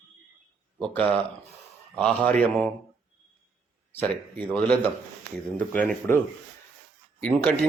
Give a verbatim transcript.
ఒక ఆహార్యమో, సరే ఇది వదిలేద్దాం, ఇది ఎందుకు కానీ ఇప్పుడు ఇన్ కంటిన్యూ